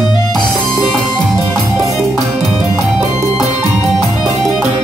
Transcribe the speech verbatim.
(no speech)